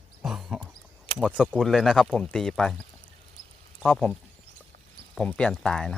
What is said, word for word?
หมดสกุลเลยนะครับผมตีไปเพราะผมผมเปลี่ยนสายนะ